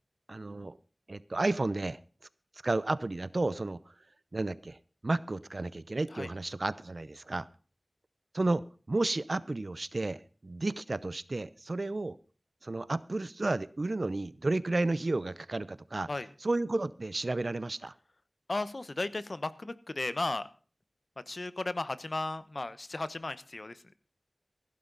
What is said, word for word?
あの、えっと、iPhone でつ使うアプリだと、その、なんだっけ、Mac を使わなきゃいけないっていうおはい。話とかあったじゃないですか。その、もしアプリをして、できたとして、それを、その Apple Store で売るのにどれくらいの費用がかかるかとか、はい。そういうことって調べられました？ああ、そうですね、大体その MacBook で、まあ、まあ、中古で、ま、はちまん、まあ、なな、はちまん必要ですね。